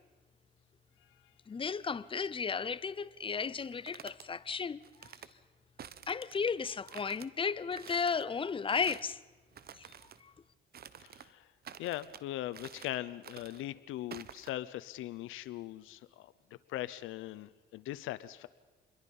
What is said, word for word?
They'll compare reality with A I generated perfection and feel disappointed with their own lives. Yeah, uh, which can uh, lead to self esteem issues, uh, depression, dissatisfaction,